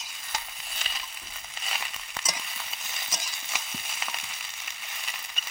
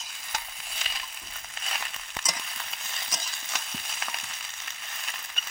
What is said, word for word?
(no speech)